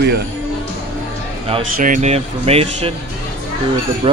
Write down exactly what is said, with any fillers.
I was sharing the information here with the brother.